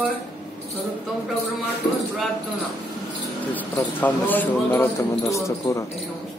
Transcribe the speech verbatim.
Ty jest prawkany się narodem, będę z Sakura.